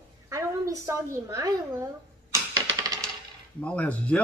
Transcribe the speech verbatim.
I don't want to be soggy Milo. Milo has jelly.